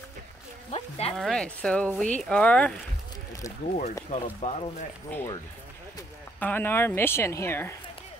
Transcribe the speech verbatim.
What's that? All right, so we are... It's a gorge called a bottleneck gorge. On our mission here.